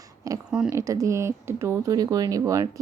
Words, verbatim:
এখন এটা দিয়ে একটু ডো তৈরি করে নিব আর কি।